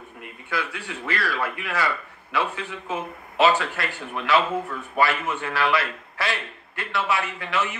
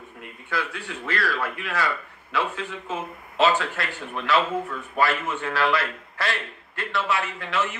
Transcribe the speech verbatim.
me because this is weird. Like, you didn't have no physical altercations with no Hoovers while you was in L A. Hey, didn't nobody even know you